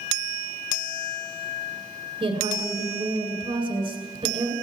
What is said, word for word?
Yet harder than a weary process, but every